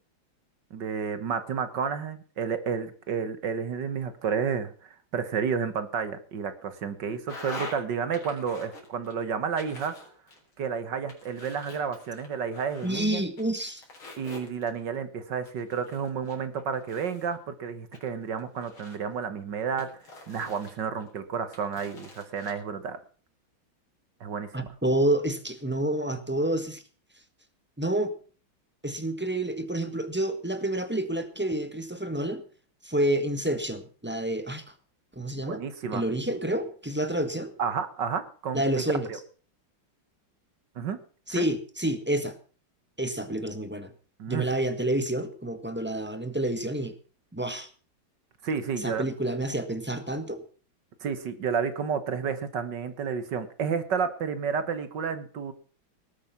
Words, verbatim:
de Matthew McConaughey. Él, él- él- él es de mis actores preferidos en pantalla y la actuación que hizo fue brutal. Dígame cuando, es- cuando lo llama la hija, que la hija ya, él ve las grabaciones de la hija desde niña Y, uff, y, y la niña le empieza a decir, creo que es un buen momento para que vengas porque dijiste que vendríamos cuando tendríamos la misma edad. Nah, a mí se me rompió el corazón ahí, esa escena es brutal, es a buenísima. todo, es que no, a todos, es que- no, es increíble. Y por ejemplo, yo, la primera película que vi de Christopher Nolan fue Inception, la de, ay, ¿cómo se llama? El Buenísima. origen, creo, que es la traducción. Ajá, ajá, La de con los DiCaprio. sueños. Ujú, sí, Sí, sí, esa. Esa película es muy buena. Yo me la ujú. veía en televisión, como cuando la daban en televisión y, ¡buah! Sí, sí, Esa yo, película me hacía pensar tanto. sí, sí, yo la vi como tres veces también en televisión. ¿Es esta la primera película en tu